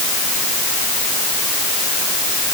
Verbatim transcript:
(no speech)